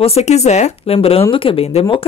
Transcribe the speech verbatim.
você quiser, lembrando que é bem democrático,